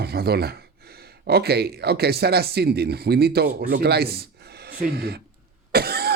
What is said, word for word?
Madonna. Ok, ok, sarà Sindin. We need to localize. Sindin.